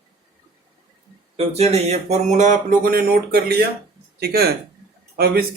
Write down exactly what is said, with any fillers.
तो चलिए ये फॉर्मूला आप लोगों ने नोट कर लिया, ठीक है। अब इस